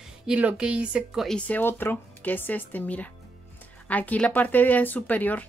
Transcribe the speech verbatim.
Y lo que hice, hice otro, que es este, mira. Aquí la parte de superior